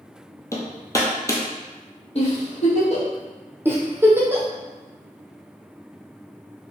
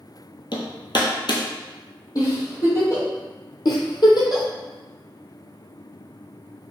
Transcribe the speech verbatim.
(no speech)